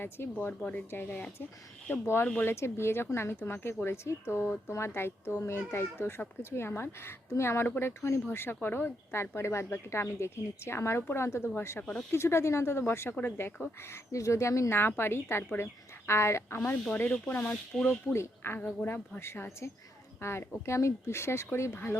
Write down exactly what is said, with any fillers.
আছি, বর বরের জায়গায় আছে। তো বর বলেছে বিয়ে যখন আমি তোমাকে করেছি তো তোমার দায়িত্ব, মেয়ের দায়িত্ব সব কিছুই আমার, তুমি আমার উপর একটুখানি ভরসা করো, তারপরে বাদবাকিটা আমি দেখে নিচ্ছি। আমার উপর অন্তত ভরসা করো, কিছুটা দিন অন্তত ভরসা করে দেখো যে যদি আমি না পারি তারপরে। আর আমার বরের উপর আমার পুরোপুরি আগাগোড়া ভরসা আছে, আর ওকে আমি বিশ্বাস করি, ভালো